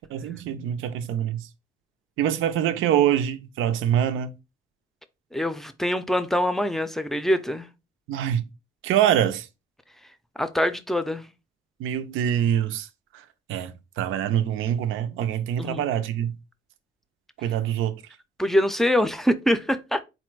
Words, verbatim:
Faz sentido, não tinha pensado nisso. E você vai fazer o que hoje? Final de semana? Eu tenho um plantão amanhã, você acredita? Ai, que horas? A tarde toda. Meu Deus. É, trabalhar no domingo, né? Alguém tem que Uhum. trabalhar, de cuidar dos outros. Podia não ser eu, né?